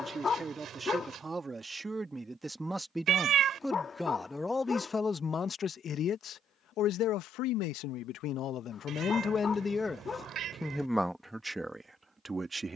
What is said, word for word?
when she was carried off the ship at Havre assured me that this must be done. Good God, are all these fellows monstrous idiots? Or is there a Freemasonry between all of them from end to end of the earth? Making him mount her chariot, to which she